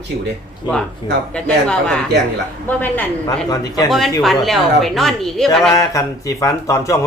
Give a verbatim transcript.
คิวเด้ว่าครับแม่นฝันก่อนแจ้งนี่แหละบ่แม่นนั่นบ่แม่นฝันแล้วไปนอนอีกเรียกว่าแต่ว่าคันสิฝันตอนช่วง